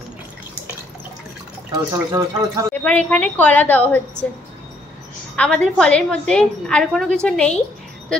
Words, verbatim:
এবার এখানে কলা দেওয়া হচ্ছে। আমাদের ফলের মধ্যে আর কোনো কিছু নেই, তো